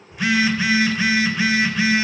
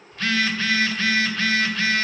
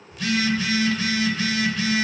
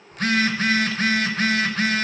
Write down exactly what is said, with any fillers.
(no speech)